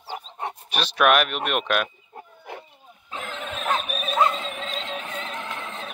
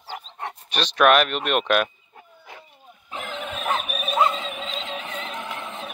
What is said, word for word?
Just drive, you'll be okay.